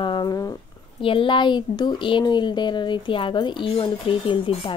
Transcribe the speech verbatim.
ಎಲ್ಲ ಇದ್ದು ಏನು ಇಲ್ಲದೆ ಇರೋ ರೀತಿ ಆಗೋದು ಈ ಒಂದು ಪ್ರೀತಿ ಇಲ್ದಿದ್ದಾಗ.